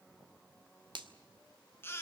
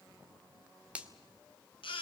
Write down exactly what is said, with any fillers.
(no speech)